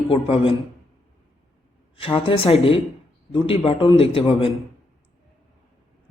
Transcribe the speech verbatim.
Code পাবেন। সাথে সাইডে দুটি বাটন দেখতে পাবেন।